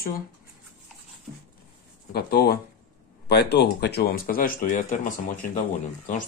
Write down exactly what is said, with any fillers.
Все. Готово. По итогу хочу вам сказать, что я термосом очень доволен. Потому что